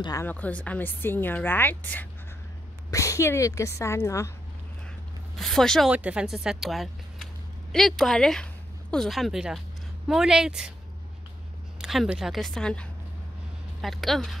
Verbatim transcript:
because I'm a senior, right? Period ke sana. For sure the fancy sagcwala. Ligcwale uzohambela. More late. Hambela ke sana. But go.